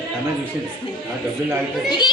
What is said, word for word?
खाना చూసి ఆ డబ్బులు ఆగిపోయి